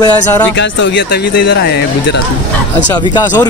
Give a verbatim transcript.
सारा विकास तो हो गया तभी तो इधर आए हैं गुजरात में। अच्छा विकास और